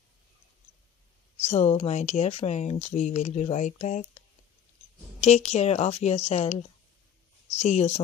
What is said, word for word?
So, my dear friends, we will be right back. Take care of yourself. See you soon.